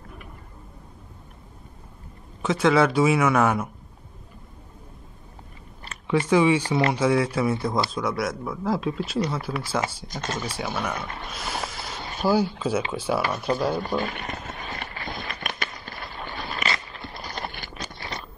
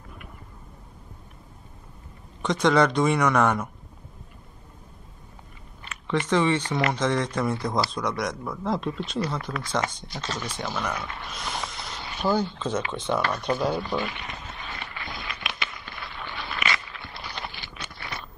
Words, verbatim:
Questo è l'Arduino Nano. Questo qui si monta direttamente qua sulla breadboard. Ah, più piccino di quanto pensassi. Ecco perché si chiama Nano. Poi, cos'è questa? Un'altra breadboard.